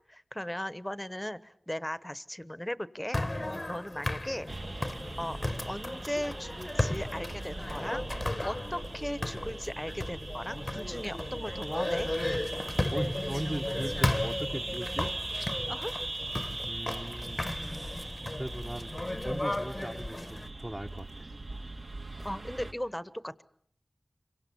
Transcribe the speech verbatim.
그러면 이번에는 내가 다시 질문을 해볼게. 너는 만약에 어, 언제 죽을지 알게 되는 거랑 어떻게 죽을지 알게 되는 거랑 둘 중에 어떤 걸 더 원해? 어, 언제 죽을지 어떻게 죽을지? 어허? 음, 그래도 난 언제 죽을지 아는 게 더 나을 것 같아. 어, 근데 이건 나도 똑같아.